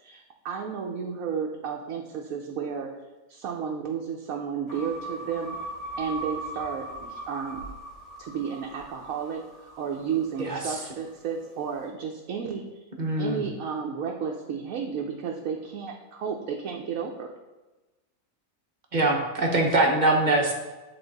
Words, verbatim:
I know you heard of instances where someone loses someone dear to them and they start um, to be an alcoholic or using Yes. substances or just any any Mm. um, reckless behavior because they can't cope, they can't get over it. Yeah, I think that numbness